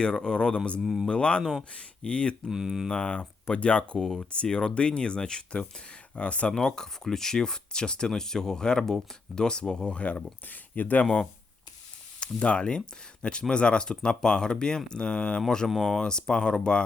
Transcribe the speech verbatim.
родом з Мілану, і на подяку цій родині, значить, Санок включив частину цього гербу до свого гербу. Ідемо далі. Значить, ми зараз тут на пагорбі, можемо з пагорба